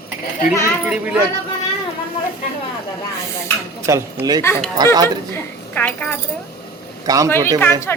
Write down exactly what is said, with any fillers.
चल ले काय काम छोटे बड़े